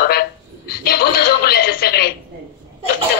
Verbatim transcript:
ते भूत झोपले सगळे